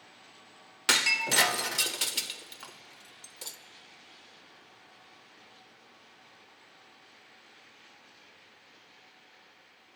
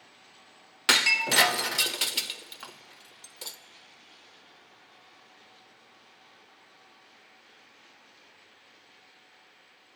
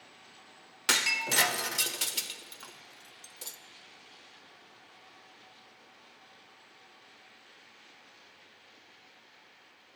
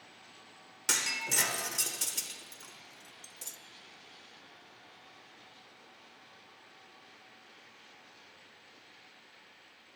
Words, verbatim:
(no speech)